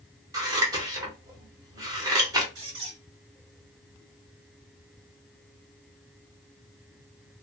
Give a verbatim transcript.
(no speech)